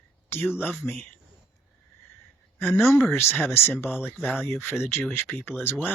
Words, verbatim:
Do you love me? Now, numbers have a symbolic value for the Jewish people as well.